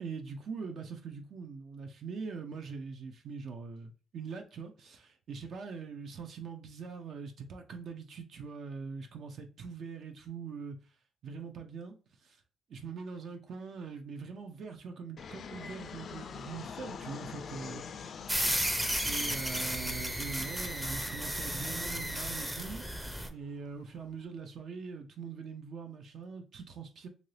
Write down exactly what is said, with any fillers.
Et du coup, euh, bah, sauf que du coup, on, on a fumé. Euh, moi, j'ai j'ai fumé genre euh, une latte, tu vois. Et je sais pas, euh, le sentiment bizarre, euh, j'étais pas comme d'habitude, tu vois. Euh, je commençais à être tout vert et tout, euh, vraiment pas bien. Et je me mets dans un coin, euh, mais vraiment vert, tu vois, comme, une- comme le vert de- de- d'une feuille, tu vois, en fait. euh. Et, euh, et ouais, euh, je commençais à être vraiment grave et tout. Et euh, au fur et à mesure de la soirée, euh, tout le monde venait me voir, machin, tout transpire.